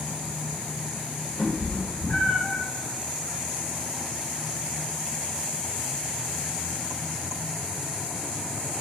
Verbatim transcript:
(no speech)